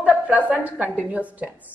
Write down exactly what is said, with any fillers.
the present continuous tense.